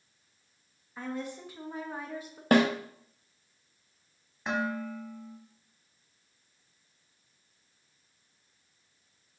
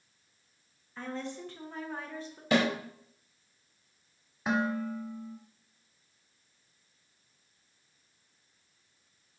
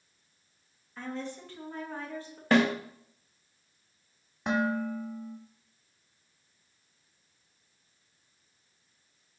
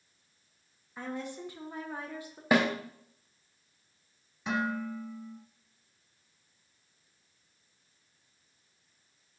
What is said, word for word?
I listen to my writer's voice.